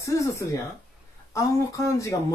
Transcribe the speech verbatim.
スースーするやん。あの感じが